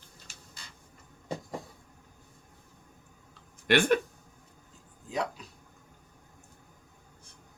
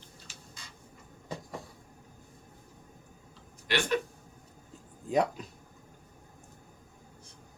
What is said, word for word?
Is it? Yep.